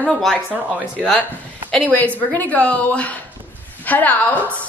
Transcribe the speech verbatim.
I don't know why, because I don't always do that. Anyways, we're gonna go head out.